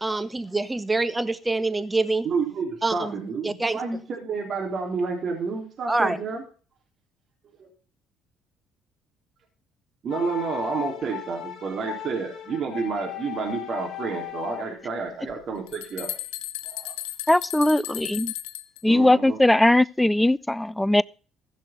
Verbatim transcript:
Um, he's he's very understanding and giving. Blue, um, it, yeah, gangster. Why you shutting everybody about me like that, Blue? Stop All that, right. girl. No, no, no. I'm okay, son. But like I said, you gonna be my you my newfound friend, so I, I, I, I, I gotta come and check you out. Absolutely. You're welcome to the Iron City anytime. Or